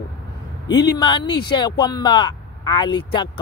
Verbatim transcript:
Ilimaanisha ya kwamba alitaka